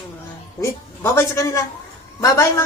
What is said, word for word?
Wait, babay sa kanila. Bye-bye mga